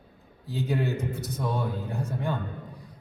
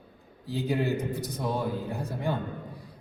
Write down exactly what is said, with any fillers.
이 얘기를 덧붙여서 얘기를 하자면